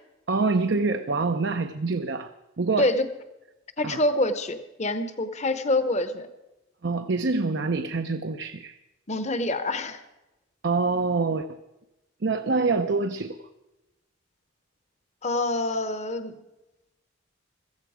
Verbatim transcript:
哦一个月，哇哦，那还挺久的。不对，过就开啊，车过去，沿途开车过去，哦，你是从哪里开车过去？蒙特利尔。哦，那那要多久？呃，